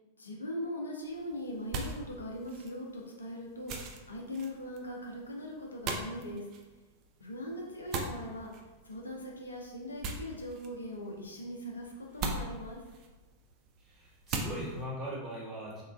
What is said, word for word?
自分も同じように迷うことがありますよと伝えると、相手の不安が軽くなることが多いです。不安が強い場合は、相談先や信頼できる情報源を一緒に探すことになります。強い不安がある場合は、